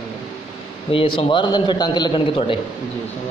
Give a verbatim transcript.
भी ये सोमवार दिन फिर टांके लगन के थोड़े जी।